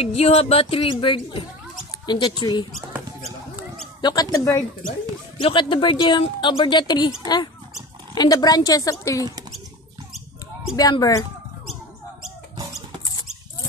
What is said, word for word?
You have a three bird in the tree. Look at the bird. Look at the bird over the tree. Eh? And the branches of the tree. Remember.